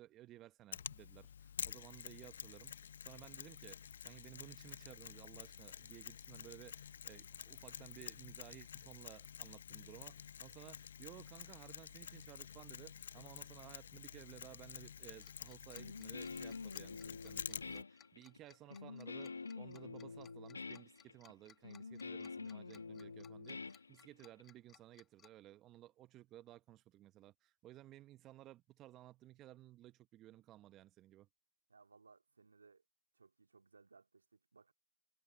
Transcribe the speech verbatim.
ödeyiversene dediler. O zaman da iyi hatırlarım. Sonra ben dedim ki sanki beni bunun için mi çağırdınız Allah aşkına diye gibisinden böyle bir e, ufaktan bir mizahi tonla anlattım durumu. Ondan sonra yo kanka harbiden senin için çağırdık falan dedi. Ama ondan sonra hayatında bir kere bile daha benimle bir e, halı sahaya gitmedi, şey yapmadı yani. Sonra bir iki ay sonra falan aradı. Onda da babası hastalanmış, benim bisikletimi aldı. Kanka bisikleti verir misin, bir macera gitmem gerekiyor falan diye. Bisikleti verdim, bir gün sonra getirdi öyle. Onunla o çocuklara daha konuşmadık mesela. O yüzden benim insanlara bu tarz anlattığım hikayelerden dolayı çok bir güvenim kalmadı yani senin gibi. Ya valla seninle de çok iyi, çok güzel dertleştik. Bak